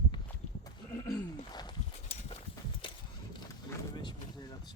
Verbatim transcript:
yirmi beş metreyle atış